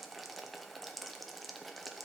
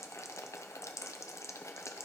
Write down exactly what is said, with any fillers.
(no speech)